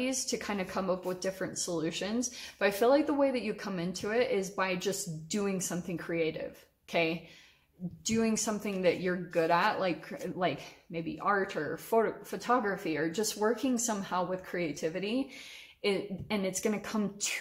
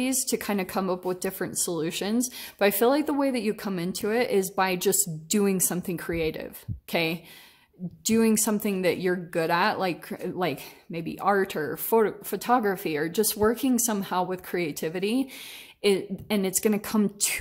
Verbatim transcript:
to kind of come up with different solutions, but I feel like the way that you come into it is by just doing something creative, okay? Doing something that you're good at, like like maybe art or photo photography, or just working somehow with creativity, it, and it's going to come to